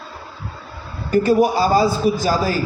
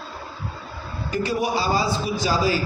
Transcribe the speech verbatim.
क्योंकि वो आवाज़ कुछ ज़्यादा ही